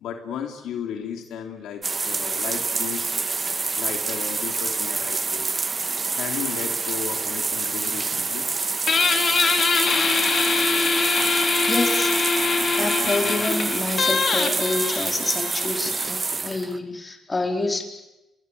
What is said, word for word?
But once you release them, like uh, life feels lighter and deeper in the right way. Have you let go of anything big recently? Yes, I've forgiven myself for old choices I choose. I uh, used